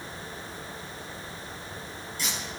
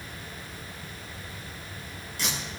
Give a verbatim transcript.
(no speech)